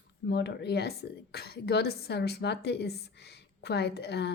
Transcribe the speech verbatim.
Motor, yes. God Saraswati is quite uh,